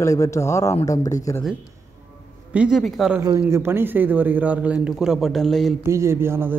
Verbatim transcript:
பெற்று ஆறாம் இடம் பிடிக்கிறது. பிஜேபிக்காரர்கள் இங்கு பணி செய்து வருகிறார்கள் என்று கூறப்பட்ட நிலையில் பிஜேபியானது